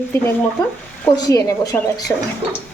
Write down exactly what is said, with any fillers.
তিনেক মতো কষিয়ে নেব সব একসঙ্গে।